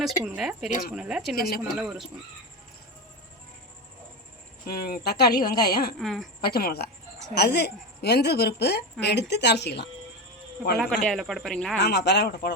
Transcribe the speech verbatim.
ஸ்பூனுங்க, பெரிய ஸ்பூன் இல்லை, சின்ன ஸ்பூனில் ஒரு ஸ்பூன். தக்காளி, வெங்காயம், பச்சை மிளகா, அது வெந்த பருப்பு எடுத்து தாளிச்சிக்கலாம். பலாக்கொட்டை அதில் போட போகிறீங்களா? ஆமாம், பலாக்கொட்டை போட